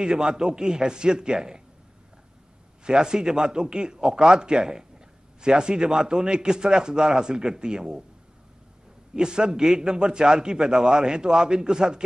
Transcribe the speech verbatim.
जमातों की हैसियत क्या है, सियासी जमातों की औकात क्या है, सियासी जमातों ने किस तरह इख्तिदार हासिल करती हैं, वो ये सब गेट नंबर चार की पैदावार हैं। तो आप इनके साथ